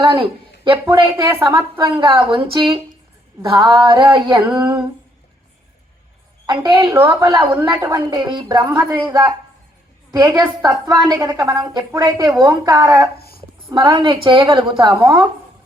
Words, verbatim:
ని ఎప్పుడైతే సమత్వంగా ఉంచి ధారయన్ అంటే లోపల ఉన్నటువంటి ఈ బ్రహ్మదేవ తేజస్ తత్వాన్ని కనుక మనం ఎప్పుడైతే ఓంకార స్మరణని చేయగలుగుతామో